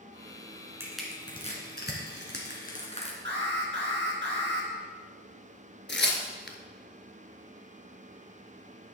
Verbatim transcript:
(no speech)